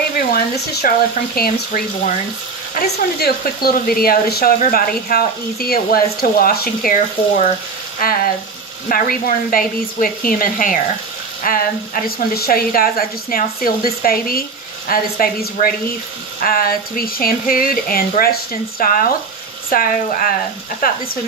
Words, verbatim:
Hey everyone, this is Charlotte from Cam's Reborns. I just wanted to do a quick little video to show everybody how easy it was to wash and care for uh, my reborn babies with human hair. Um, I just wanted to show you guys, I just now sealed this baby. Uh, this baby's ready uh, to be shampooed and brushed and styled. So uh, I thought this would